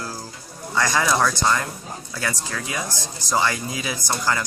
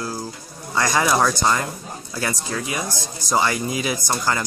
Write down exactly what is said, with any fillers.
I had a hard time against Kyrgios, so I needed some kind of